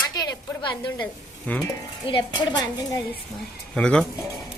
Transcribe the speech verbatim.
అంటే ఎప్పుడు బంద్ ఉండదు, ఇది ఎప్పుడు బంద్ ఉండదు. ఎందుకో